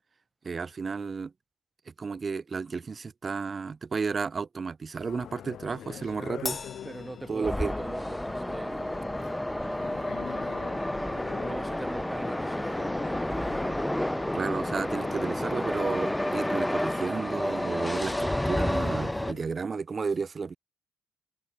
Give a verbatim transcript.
Eh, al final es como que la inteligencia está, te puede ayudar a automatizar algunas partes del trabajo, hacerlo más rápido. Pero no te Todo lo puede que, tomar este, que luego se te rompa la revisión. claro, o sea, tienes que utilizarlo, pero irle corrigiendo o ver la estructura, el diagrama de cómo debería ser la aplicación.